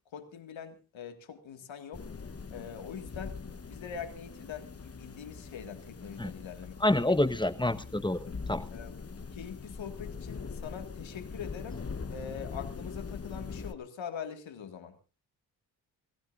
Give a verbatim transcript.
Kotlin bilen e, çok insan yok. E, o yüzden biz de React Native'den bildiğimiz şeyden, teknolojiden ilerlemek. Aynen, o da güzel, mantıklı, doğru. Tamam. E, keyifli sohbet için sana teşekkür ederim. E, aklımıza takılan bir şey olursa haberleşiriz o zaman.